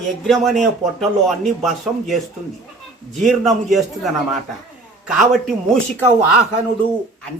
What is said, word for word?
యజ్ఞం అనే పొట్టలో అన్ని భస్వం చేస్తుంది, జీర్ణము చేస్తుంది అన్నమాట. కాబట్టి మూషిక వాహనుడు